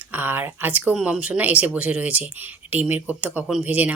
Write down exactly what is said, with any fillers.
আর আজকেও মমসোনা এসে বসে রয়েছে, ডিমের কোপ্তা কখন ভেজে না